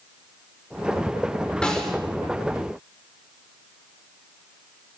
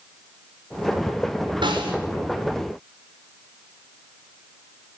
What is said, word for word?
(no speech)